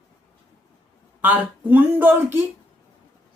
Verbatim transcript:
আর কুণ্ডল কি?